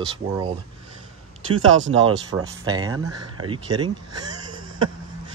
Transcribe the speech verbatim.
this world. two thousand dollars for a fan? Are you kidding?